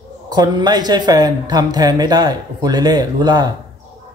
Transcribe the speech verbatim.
คนไม่ใช่แฟนทำแทนไม่ได้อูคูเลเล่ลูล่า